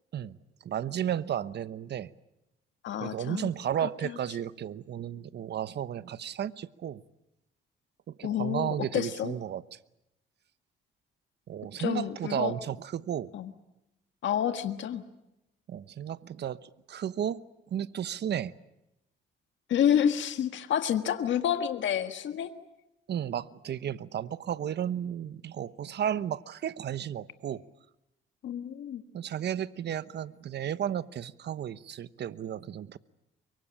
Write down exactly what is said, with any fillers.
음. 만지면 또 안 되는데 아 그래도 참. 엄청 바로 그렇긴 앞에까지 하지. 이렇게 오 오는 와서 그냥 같이 사진 찍고 그렇게 오, 관광한 게 되게 좋은 어땠어? 것 같아. 어 좀 생각보다 엄청 물어, 크고 어. 아, 진짜? 어 생각보다 좀 크고 근데 또 순해. 음, 아, 진짜? 물범인데 순해? 응, 막 되게 뭐 남북하고 이런 거 없고 사람 막 크게 관심 없고 음, 자기네들끼리 약간 그냥 일관력 계속하고 있을 때 우리가 그냥 보-